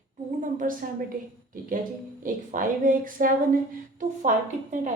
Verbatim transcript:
two numbers हैं बेटे, ठीक है जी, एक फाइव है एक सेवन है, तो फाइव कितने टाइम